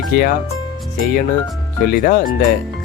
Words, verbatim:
செய்யணும் சொல்லி தான் இந்த